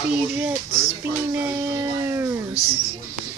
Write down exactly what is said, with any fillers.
Speed Jet Spinners.